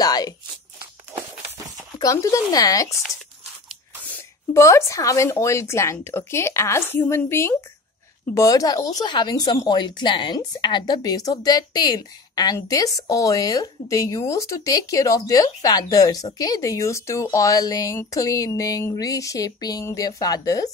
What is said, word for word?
tie. Come to the next. Birds have an oil gland. Okay, as human being, birds are also having some oil glands at the base of their tail, and this oil they use to take care of their feathers. Okay, they use to oiling, cleaning, reshaping their feathers.